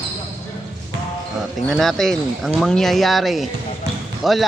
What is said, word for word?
Uh, tingnan natin ang mangyayari. Hola.